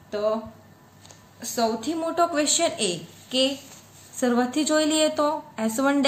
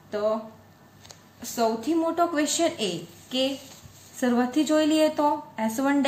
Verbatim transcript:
તો સૌથી મોટો ક્વેશ્ચન એ કે શરૂઆતથી જોઈ લઈએ તો એસ વન